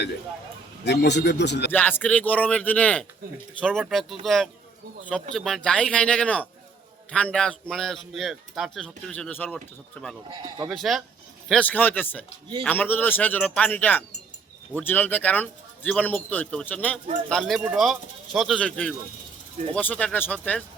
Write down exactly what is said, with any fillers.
যে মসজিদের দোষ যে আজকের এই গরমের দিনে সর্বটা অত্যন্ত সবচেয়ে মানে যাই খাই না কেন ঠান্ডা মানে তার চেয়ে সবচেয়ে বেশি হলো সর্বটা সবচেয়ে ভালো। তবে সে ফ্রেশ খাওয়াইতেছে আমার তো সে যেন পানিটা অরিজিনালটা কারণ জীবাণুমুক্ত হইতে বুঝছেন না, তার লেবুটাও সতেজ হইতে হইব অবশ্য তার একটা সতেজ।